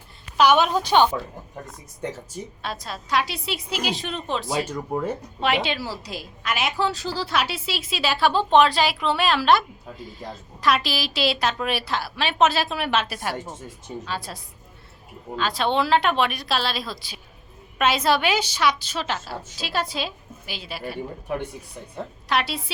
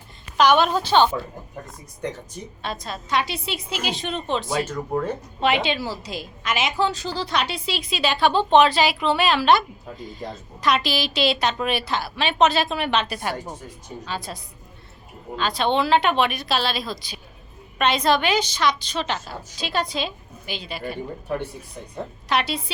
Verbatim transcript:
পাওয়ার হচ্ছে offer thirty-six দেখাচ্ছি। আচ্ছা thirty-six থেকে শুরু করছি হোয়াইটের উপরে, হোয়াইটের মধ্যে। আর এখন শুধু thirty-six ই দেখাবো, পর্যায়ক্রমে আমরা thirty-eight এ আসব, thirty-eight এ তারপরে মানে পর্যায়ক্রমে বাড়তে থাকবো। আচ্ছা আচ্ছা ওড়নাটা বডির কালারে হচ্ছে, প্রাইস হবে সাতশো টাকা। ঠিক আছে, এই যে দেখেন thirty-six সাইজ, হ্যাঁ thirty-six